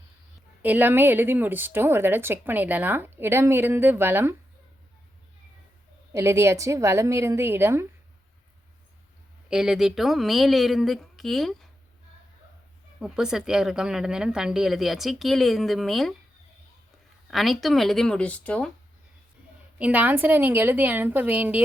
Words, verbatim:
எல்லாமே எழுதி முடிச்சிட்டோம். ஒரு தடவை செக் பண்ணிடலாம். இடம் இருந்து வலம் எழுதியாச்சு. வலம் இருந்து இடம் எழுதிட்டோம். மேலிருந்து கீழ் உப்பு சத்தியாகிரகம் நடந்த இடம் தண்டி எழுதியாச்சு. கீழே இருந்து மேல் அனைத்தும் எழுதி முடிச்சிட்டோம். இந்த ஆன்சரை நீங்கள் எழுதி அனுப்ப வேண்டிய